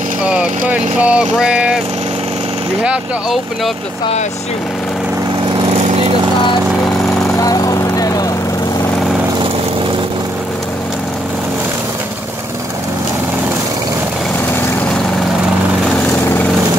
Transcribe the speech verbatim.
uh, cutting tall grass, you have to open up the side chute. See the side chute? You gotta open that up.